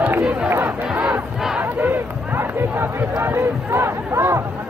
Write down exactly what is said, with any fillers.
¡Capitalista! ¡Capitalista!